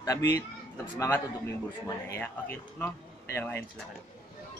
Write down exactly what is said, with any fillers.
Tapi tetap semangat untuk menghibur semuanya ya. Oke, no, yang lain silakan.